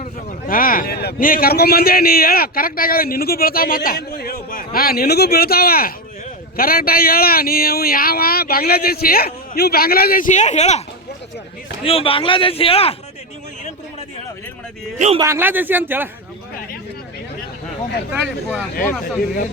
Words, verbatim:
ಹಾ ನೀ ಕರ್ಕೊಂಡ್ ಬಂದ್ರೆ ನೀ ಹೇಳ ಕರೆಕ್ಟ್ ಆಗಿ ಹೇಳ ನಿನಗೂ ಬೀಳ್ತಾವ ಮತ್ತ ಹಾ ನಿನಗೂ ಬೀಳ್ತಾವ ಕರೆಕ್ಟ್ ಆಗಿ ಹೇಳ ನೀವು ಯಾವ ಬಾಂಗ್ಲಾದೇಶಿ ನೀವು ಬಾಂಗ್ಲಾದೇಶಿ ಹೇಳ ನೀವು ಬಾಂಗ್ಲಾದೇಶಿ ಹೇಳ ನೀವು ಬಾಂಗ್ಲಾದೇಶಿ ಅಂತ ಹೇಳ